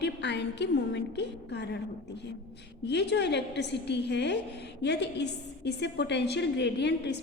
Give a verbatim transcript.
Negative ion के moment के कारण होती है। ये जो इलेक्ट्रिसिटी है, यदि इस इसे पोटेंशियल ग्रेडियंट